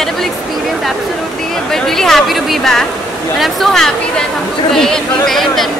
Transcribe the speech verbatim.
Incredible experience, absolutely. But really happy to be back. And I'm so happy that हम लोग गए and we went and